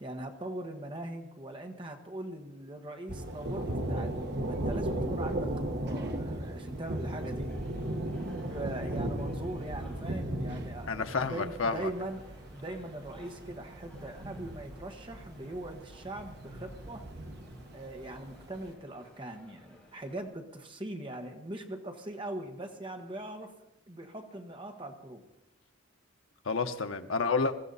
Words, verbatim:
يعني هتطور المناهج، ولا انت هتقول للرئيس طور لي في التعليم؟ ما انت لازم تكون عندك خطة عشان تعمل الحاجة دي. ف- يعني منظور، يعني فاهم يعني. انا فاهمك دايما فاهمك دايما دايما الرئيس كده حتى قبل ما يترشح بيوعد الشعب بخطة آه، يعني مكتملة الأركان، يعني حاجات بالتفصيل، يعني مش بالتفصيل قوي بس يعني بيعرف بيحط النقاط على الحروف. خلاص تمام، انا اقول لك